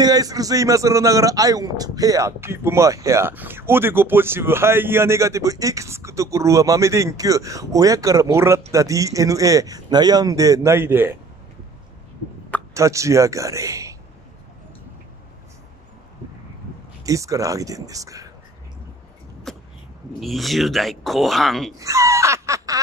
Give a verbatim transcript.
guys, I want hair, keep my hair. Odeko positive, high negative, X to Kurua, Mamedinku, Oyakara Morata D N A, Nayande, Naide, Tachiagare. いつからハゲてんですか？にじゅう代後半。